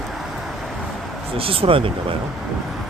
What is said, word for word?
무슨 시소라는데인가봐요.